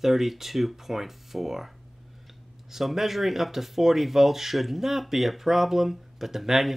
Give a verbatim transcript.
thirty-two point four. So measuring up to forty volts should not be a problem, but the manufacturer